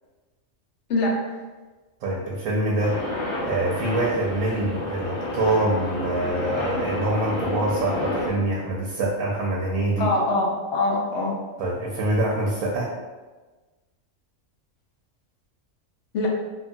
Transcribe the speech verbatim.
طيب الفيلم ده آه، في واحد من الأبطال آه، اللي هم الكبار، صح؟ أحمد حلمي، أحمد السقا، محمد هنيدي. اه اه اه اه. طيب الفيلم ده أحمد السقا؟ لا.